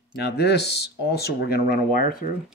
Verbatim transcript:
Now this also we're going to run a wire through.